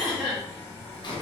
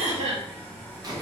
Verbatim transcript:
(no speech)